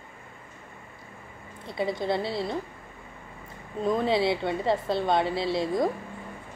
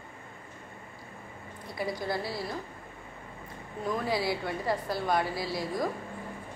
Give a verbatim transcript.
ఇక్కడ చూడండి, నేను నూనె అనేటువంటిది అస్సలు వాడనే లేదు.